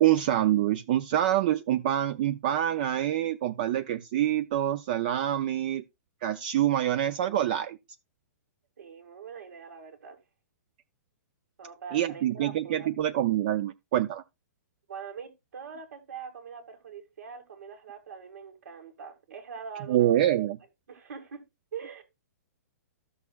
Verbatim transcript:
Un sándwich, un sándwich, un pan, un pan ahí con un par de quesitos, salami, cachú, mayonesa, algo light. Sí, muy buena idea, la verdad. Vamos para ¿Y a ti qué, qué, qué tipo de comida? Dime, cuéntame. Bueno, a mí todo lo que sea comida perjudicial, comida rápida, a mí me encanta. Es raro algo.